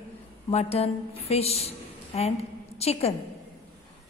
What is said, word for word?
mutton, fish and chicken.